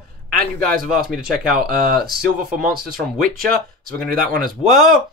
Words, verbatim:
And you guys have asked me to check out uh, Silver for Monsters from Witcher, so we're going to do that one as well.